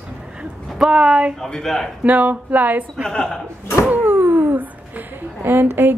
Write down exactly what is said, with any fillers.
Bye. I'll be back. No, lies. Ooh. And a